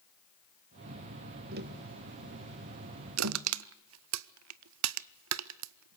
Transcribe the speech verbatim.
(no speech)